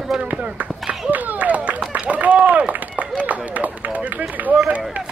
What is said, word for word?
Everybody on third. One boy! Good pitch, Corbin.